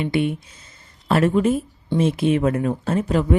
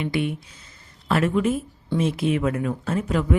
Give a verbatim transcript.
ఏంటి? అడుగుడి మీకు ఇవ్వబడును అని ప్రభు